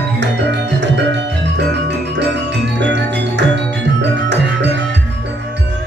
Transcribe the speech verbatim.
(no speech)